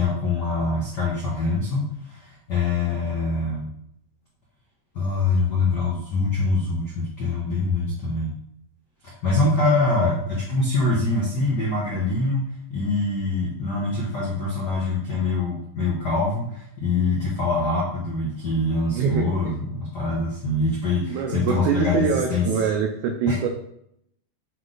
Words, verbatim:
com a Scarlett Johansson. É... Ah, eu vou lembrar os últimos últimos, que eram bem ruins também. Mas é um cara, é tipo um senhorzinho assim, bem magrelinho, e normalmente ele faz um personagem que é meio, meio calvo e que fala rápido e que é ansioso, umas paradas assim. E tipo, aí Mano, você tem umas você pegadas de estereótipo, existentes. velho, que você pinta.